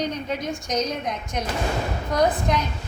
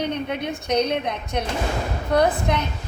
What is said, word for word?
నేను ఇంట్రడ్యూస్ చేయలేదు actually first time